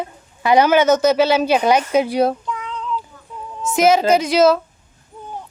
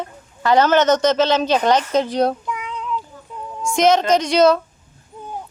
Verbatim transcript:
હાલ હમણાં તો તો પહેલાં એમ ક્યાંક લાઈક કરજો, શેર કરજો